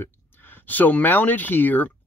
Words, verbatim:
So mounted here,